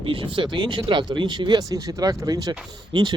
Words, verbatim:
більше. Все, то інший трактор, інший вес, інший трактор, інше, інше